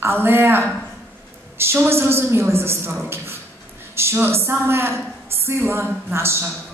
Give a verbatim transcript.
Але що ми зрозуміли за сто років? Що саме сила наша